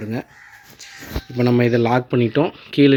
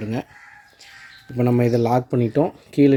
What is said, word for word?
இப்போ நம்ம இதை லாக் பண்ணிட்டோம். கீழே